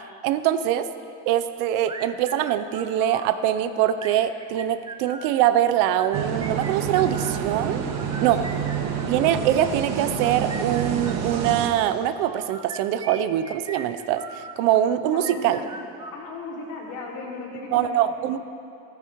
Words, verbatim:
Entonces, este, empiezan a mentirle a Penny porque tiene, tienen que ir a verla a un, no me acuerdo si era audición, no, tiene, ella tiene que hacer un, una, una como presentación de Hollywood, ¿cómo se llaman estas? Como un, un musical. No, no, no, un